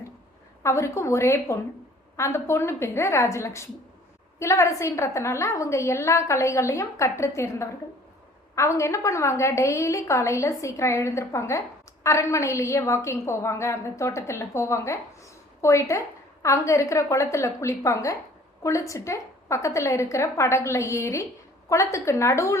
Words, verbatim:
அவருக்கு ஒரே பொண்ணு, அந்த பொண்ணு பேரு ராஜலக்ஷ்மி. இளவரசின்றதுனால அவங்க எல்லா கலைகளையும் கற்று தேர்ந்தவர்கள். அவங்க என்ன பண்ணுவாங்க, டெய்லி காலையில் சீக்கிரம் எழுந்திருப்பாங்க, அரண்மனையிலேயே வாக்கிங் போவாங்க, அந்த தோட்டத்தில் போவாங்க, போயிட்டு அங்கே இருக்கிற குளத்துல குளிப்பாங்க, குளிச்சுட்டு பக்கத்தில் இருக்கிற படகுல ஏறி குளத்துக்கு நடுவில்